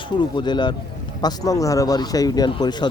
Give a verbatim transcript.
উপজেলার পাঁচ নং ধারাবাড়িশা ইউনিয়ন পরিষদ